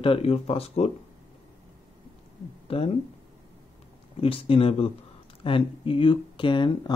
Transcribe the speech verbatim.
enter your passcode, then it's enable, and you can uh,